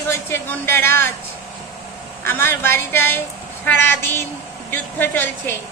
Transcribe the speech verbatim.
হয়েছে গুন্ডারাজ। আমার বাড়িটায় সারাদিন যুদ্ধ চলছে।